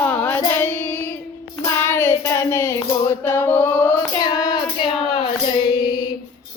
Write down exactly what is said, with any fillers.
જઈ મારે તને ગોતવો ક્યાં ક્યાં જઈ